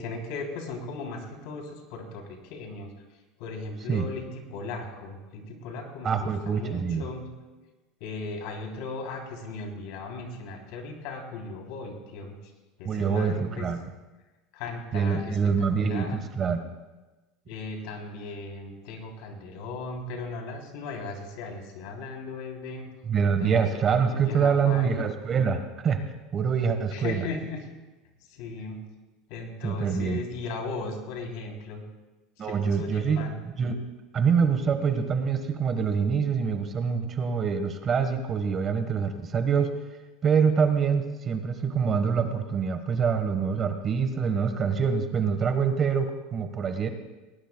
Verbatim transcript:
tienen que ver, pues son como más que todos esos puertorriqueños. Por ejemplo, Sí. Liti Polaco. Liti Polaco me Ah, gusta juepucha, sí. mucho. Eh, hay otro, ah, que se me olvidaba mencionarte ahorita, Julio Voltio. Ese Julio Voltio, man, pues, claro. De, canta de los más viejitos, espectacular. claro. Eh, también Tego Calderón, pero no las nuevas, o sea, les estoy hablando es de, De los de días, claro, es que vieja, usted está vieja hablando de vieja guardia. escuela. Puro vieja escuela. Sí, Súper entonces, bien. y a vos, por ejemplo, No, ¿quién yo, sos yo el sí, fan? yo, a mí me gusta, pues yo también estoy como de los inicios y me gustan mucho eh, los clásicos y obviamente los artistas viejos, pero también siempre estoy como dando la oportunidad pues a los nuevos artistas, de nuevas canciones, pues no trago entero, como por así